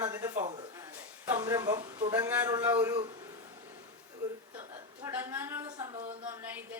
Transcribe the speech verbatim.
അതിന്റെ ഫൗണ്ടർ. സംരംഭം തുടങ്ങാനുള്ള ഒരു തുടങ്ങാനുള്ള സംഭവം എന്ന് പറഞ്ഞാൽ ഇത്